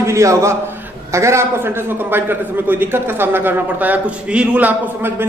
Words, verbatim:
भी लिया होगा। अगर आपको सेंटेंस को कंबाइन करते समय कोई दिक्कत का सामना करना पड़ता है या कुछ भी रूल आपको समझ में